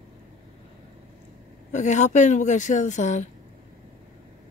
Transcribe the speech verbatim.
Okay, hop in and we'll go to the other side.